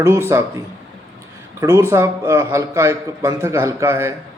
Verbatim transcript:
ਖਡੂਰ ਸਾਹਿਬ ਦੀ। ਖਡੂਰ ਸਾਹਿਬ ਹਲਕਾ ਇੱਕ ਪੰਥਕ ਹਲਕਾ ਹੈ